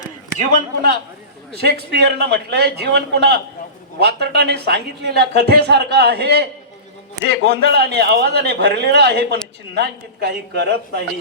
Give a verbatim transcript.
जीवन कुणा शेक्सपियरनं म्हटलंय, जीवन कुणा वात्रटाने सांगितलेल्या कथेसारखं आहे, जे गोंधळ आणि आवाजाने भरलेलं आहे, पण चिन्हांकित काही करत नाही.